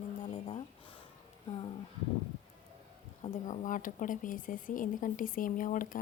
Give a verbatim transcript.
నిందా లేదా అది వాటర్ కూడా వేసేసి, ఎందుకంటే సేమియా ఉడక